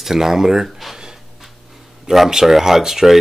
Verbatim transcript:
tonometer, or I'm sorry, a hog stray.